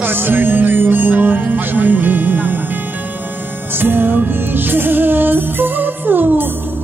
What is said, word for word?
叫一声佛祖。